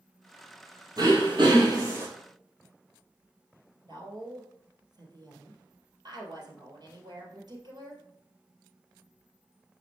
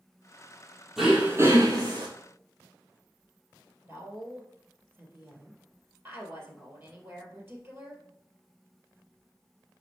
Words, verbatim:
No, said the other. I wasn't going anywhere in particular.